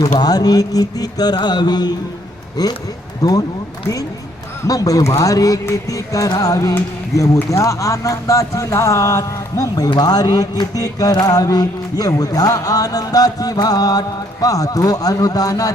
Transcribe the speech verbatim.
वारी किती करावी, एक दोन तीन, मुंबई वारी किती करावी, येऊ द्या आनंदाची लाट, मुंबई वारी किती करावी, येऊ द्या आनंदाची वाट, पाहतो अनुदाना